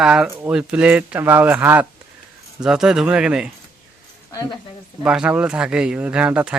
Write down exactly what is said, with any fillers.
আর ওই প্লেট বা ওই হাত যতই ধুক না কেন বাসনা বলে থাকেই, ওই ঘ্রাণটা থাকে।